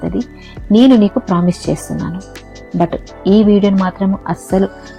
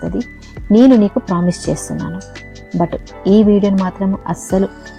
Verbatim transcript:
నేను నీకు ప్రామిస్ చేస్తున్నాను. బట్ ఈ వీడియోని మాత్రం అస్సలు